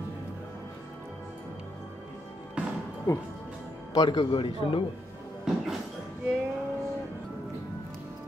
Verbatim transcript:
Uh, पर्को गोडी सुन्नु